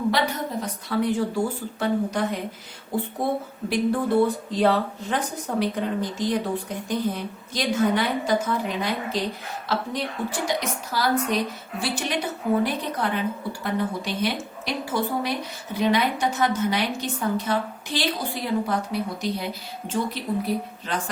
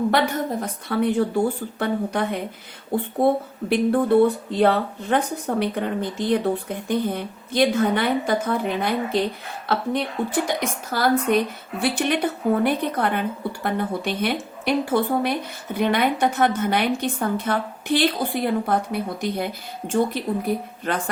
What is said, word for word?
बद्ध व्यवस्था में जो दोष उत्पन्न होता है उसको बिंदु दोष या रस समीकरणमितीय दोष कहते हैं। ये धनायन तथा ऋणायन के अपने उचित स्थान से विचलित होने के कारण उत्पन्न होते हैं। इन ठोसों में ऋणायन तथा धनायन की संख्या ठीक उसी अनुपात में होती है जो कि उनके रासायनिक